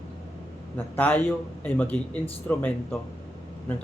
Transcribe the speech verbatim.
na tayo ay maging instrumento ng